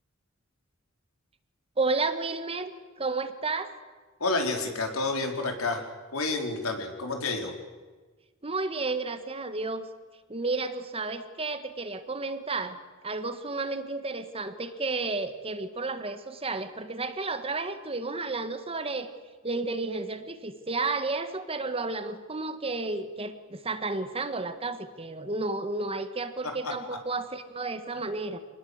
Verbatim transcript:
Hola Wilmer, ¿cómo estás? Hola Jessica, ¿todo bien por acá? Cuéntame, ¿cómo te ha ido? Muy bien, gracias a Dios. Mira, tú sabes que te quería comentar algo sumamente interesante que, que vi por las redes sociales, porque sabes que la otra vez estuvimos hablando sobre la inteligencia artificial y eso, pero lo hablamos como que, que satanizándola casi, que no, no hay que por qué tampoco hacerlo de esa manera.